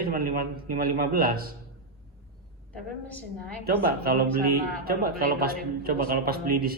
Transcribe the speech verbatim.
cuma lima lima belas. Tapi masih naik. Coba kalau beli, coba kalau pas, coba kalau pas beli di